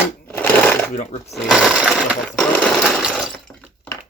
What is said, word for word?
so we don't rip the stuff off the front.